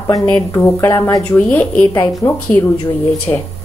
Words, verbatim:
આપણને ઢોકળામાં જોઈએ એ ટાઈપનું ખીરું જોઈએ છે।